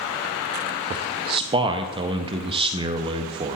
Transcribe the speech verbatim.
spike, I'll enter the snare laid for.